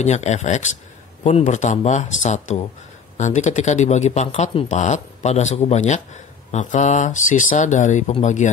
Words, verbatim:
banyak f(x) pun bertambah satu. Nanti ketika dibagi pangkat empat pada suku banyak, maka sisa dari pembagian